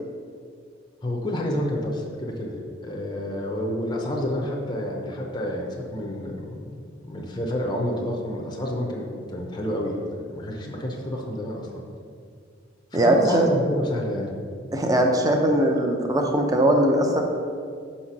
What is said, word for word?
هو كل حاجة زمان كانت أبسط كده، كده. آآ والأسعار زمان حتى يعني حتى يعني سيبك من من ف فرق العملة والتضخُّم، الأسعار زمان كانت كانت حلوة أوي، ما كانش ما كانش في تضخُّم زمان أصلًا، يعني فكانت أنت الحياة شايف بسيطة وسهلة يعني. يعني أنت شايف إن التضخُّم كان هو اللي بيأثّر؟